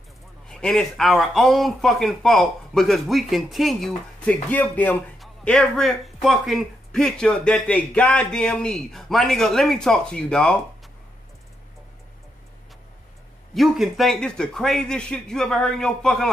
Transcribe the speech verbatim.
And it's our own fucking fault because we continue to give them every fucking picture that they goddamn need. My nigga, let me talk to you, dog. You can think this the craziest shit you ever heard in your fucking life.